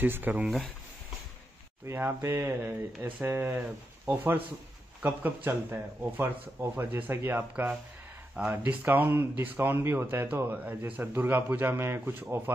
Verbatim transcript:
Practice करूँगा। तो यहाँ पे ऐसे ऑफर्स कब कब चलता है, ऑफर्स ऑफर जैसा कि आपका डिस्काउंट डिस्काउंट भी होता है। तो जैसा दुर्गा पूजा में कुछ ऑफर